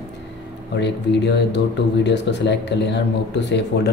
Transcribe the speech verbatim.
और एक वीडियो दो टू वीडियोस को सिलेक्ट कर लेना और मूव टू सेव फोल्डर